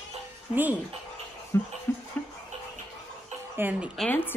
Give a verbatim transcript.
knee? And the answer